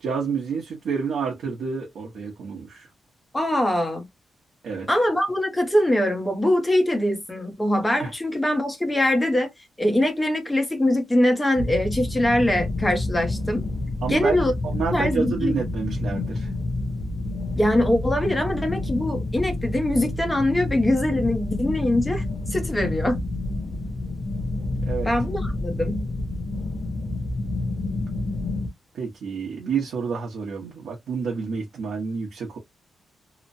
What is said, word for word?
caz müziğin süt verimini artırdığı ortaya konulmuş. Aa, Evet. ama ben buna katılmıyorum. Bu, bu teyit edilsin bu haber. Çünkü ben başka bir yerde de e, ineklerine klasik müzik dinleten e, çiftçilerle karşılaştım. Ama Genel belki olarak bu onlar da tarz cazı müzik dinletmemişlerdir. yani olabilir ama demek ki bu inek dediğim müzikten anlıyor ve güzelini dinleyince süt veriyor. Evet. Ben bunu anladım. Peki bir soru daha soruyorum. Bak bunu da bilme ihtimalinin yüksek